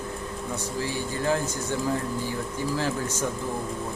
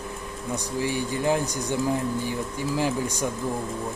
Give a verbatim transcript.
на своїй ділянці земельній, от і мебель садову. От.